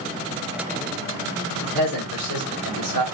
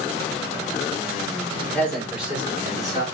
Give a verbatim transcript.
Peasant persisted in the